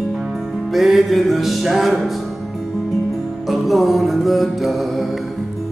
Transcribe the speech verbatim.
bathed in the shadows, alone in the dark.